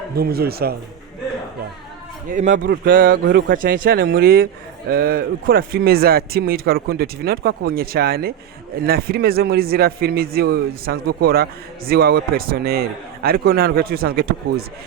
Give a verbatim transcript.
너무 좋다. Emabruka guheruka cyane cyane muri ukora filime za team yitwa Rukundo T V no twakubonye cyane na filime zo muri zira filime zisanzwe ukora ziwawe personnel ariko nta nubwo tusanzwe tukuzi